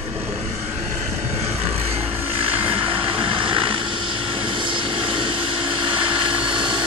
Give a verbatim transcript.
(no speech)